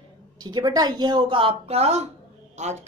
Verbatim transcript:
ठीक है बेटा, ये होगा आपका आज